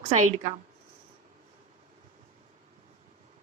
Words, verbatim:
Side का।